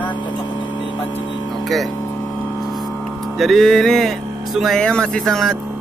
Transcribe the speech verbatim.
Cocok untuk dipancing. Oke. Jadi ini sungainya masih sangat